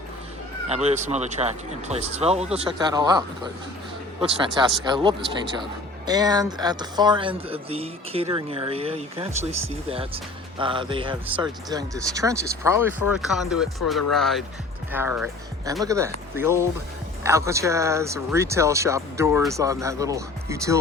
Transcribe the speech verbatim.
I believe there's some other track in place as well. We'll go check that all out, but looks fantastic. I love this paint job. And at the far end of the catering area, you can actually see that uh, they have started to dig this trench. It's probably for a conduit for the ride to power it. And look at that, the old Alcatraz retail shop doors on that little utility